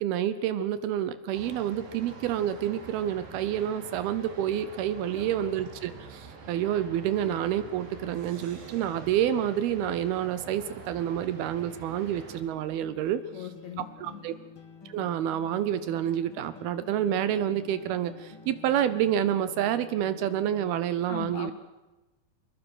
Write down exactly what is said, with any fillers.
நைட்டே முன்னத்த நாள் ந கையில வந்து திணிக்கிறாங்க, திணிக்கிறாங்க. எனக்கு கையெல்லாம் செவந்து போய் கை வலியே வந்துருச்சு. ஐயோ! விடுங்க நானே போட்டுக்கிறேங்கன்னு சொல்லிட்டு, நான் அதே மாதிரி நான் என்னோட சைஸுக்கு தகுந்த மாரி பேங்கிள்ஸ் வாங்கி வச்சிருந்தேன் வளையல்கள். ஓ! சரிங்க. அப்புறம் அதை நான் நான் வாங்கி வச்சத அணிஞ்சுக்கிட்டேன். அப்புறம் அடுத்த நாள் மேடையில வந்து கேட்குறாங்க, இப்பலாம் எப்படிங்க நம்ம சாரிக்கு மேட்சா தானங்க வளையல்லாம் வாங்கி ஆமா.